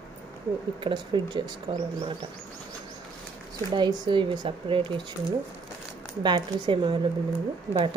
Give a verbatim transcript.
ఇక్కడ స్ప్లిట్ చేసుకోవాలన్నమాట. So dice ఇవి సపరేట్ ఇచ్చిండు. బ్యాటరీస్ ఏం అవైలబుల్ లేవు. బ్యాటరీ